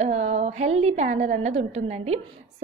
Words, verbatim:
Healthy banner అన్నది ఉంటుందండి. So